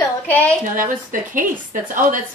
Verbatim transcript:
Okay. No, that was the case. That's oh, that's